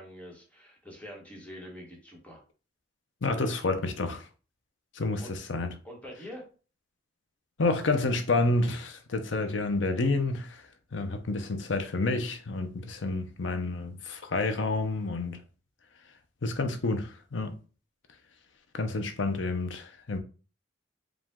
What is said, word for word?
ist, das wärmt die Seele, mir geht's super. Ach, das freut mich doch. So muss Und, das sein. und bei dir? Auch ganz entspannt, derzeit ja in Berlin. Ähm, habe ein bisschen Zeit für mich und ein bisschen meinen Freiraum und das ist ganz gut. Ja, ganz entspannt eben. Ja.